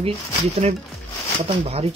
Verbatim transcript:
जितने पतंग भारी